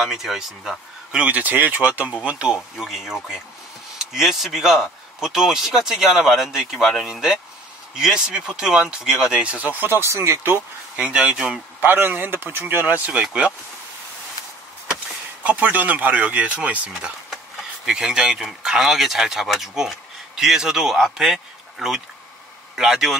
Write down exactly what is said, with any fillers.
이 되어 있습니다. 그리고 이제 제일 좋았던 부분 또 여기 이렇게 유에스비가 보통 시가책이 하나 마련되어 있기 마련인데 유에스비 포트만 두 개가 되어 있어서 후석 승객도 굉장히 좀 빠른 핸드폰 충전을 할 수가 있고요. 컵홀더는 바로 여기에 숨어 있습니다. 굉장히 좀 강하게 잘 잡아주고 뒤에서도 앞에 로, 라디오는